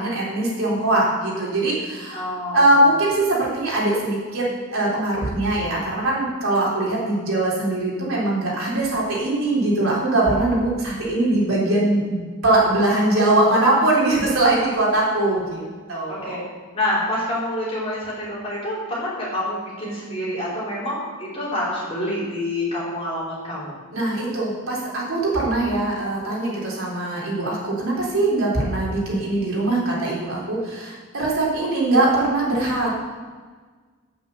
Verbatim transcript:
etnis Tionghoa gitu. Jadi, eee, Oh. mungkin sih sepertinya ada sedikit, eee, pengaruhnya ya, karena kan kalau aku lihat di Jawa sendiri itu memang nggak ada sate ini gitu loh, aku nggak pernah nemu sate ini di bagian pela belahan Jawa manapun gitu selain di kotaku, gitu. Oke. Nah, pas kamu udah cobain sate bakar itu, pernah nggak kamu bikin sendiri atau memang itu harus beli di kampung halaman kamu? Nah itu, pas aku tuh pernah ya, eee, tanya gitu sama ibu aku, "Kenapa sih nggak pernah bikin ini di rumah?" Kata ibu aku, "Resep ini nggak pernah berha"